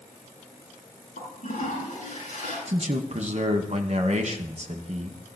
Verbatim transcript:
Since you preserve my narration, said he,